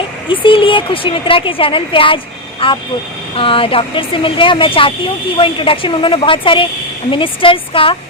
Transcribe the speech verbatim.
इसीलिए खुशी मित्रा के चैनल पे आज आप डॉक्टर से मिल रहे हैं। मैं चाहती हूँ कि वो इंट्रोडक्शन, उन्होंने बहुत सारे मिनिस्टर्स का